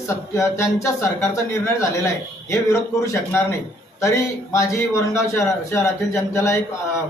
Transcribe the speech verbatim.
त्यांच्या सरकारचा निर्णय झालेला आहे, हे विरोध करू शकणार नाही. तरी माझी वरणगाव शहरा शहरातील जनतेला एक